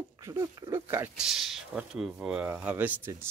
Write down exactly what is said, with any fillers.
Look, look at what we've uh, harvested.